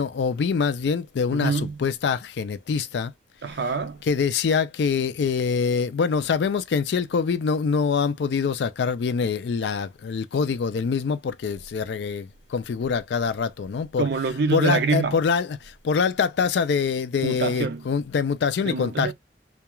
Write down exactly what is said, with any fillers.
o vi más bien de una uh-huh. supuesta genetista. Ajá. Que decía que, eh, bueno, sabemos que en sí el COVID no, no han podido sacar bien el, la, el código del mismo porque se reconfigura cada rato, ¿no? Por, Como los virus por de la, la gripa. Eh, por, la, por la alta tasa de, de mutación, con, de mutación de y contagio.